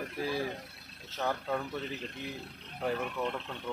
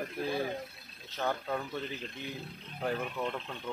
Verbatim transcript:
ਤੇ sharp turn ਤੋਂ ਜਿਹੜੀ ਗੱਡੀ ਡਰਾਈਵਰ ਕੋ ਆਊਟ ਆਫ ਕੰਟਰੋਲ